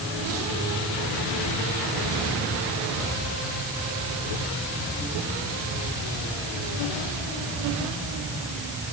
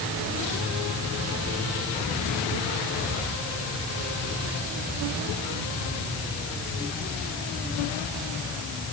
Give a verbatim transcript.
(no speech)